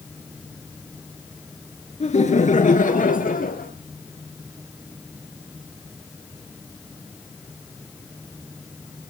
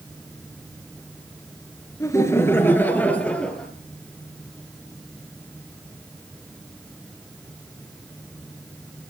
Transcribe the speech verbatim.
(no speech)